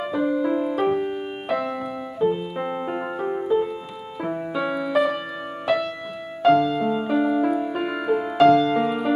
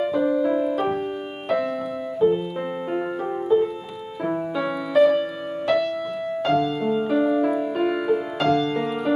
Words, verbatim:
(no speech)